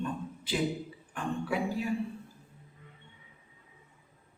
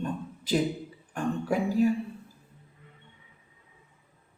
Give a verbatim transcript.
mag-check ang kanyang